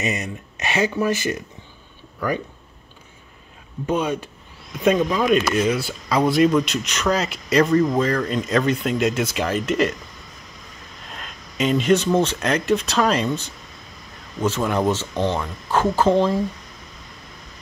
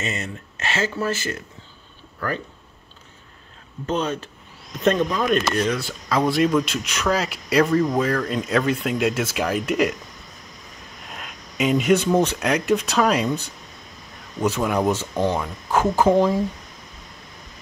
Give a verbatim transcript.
and hack my shit, right? But the thing about it is, I was able to track everywhere and everything that this guy did. And his most active times was when I was on KuCoin,